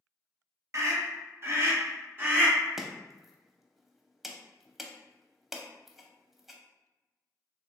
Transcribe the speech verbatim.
(no speech)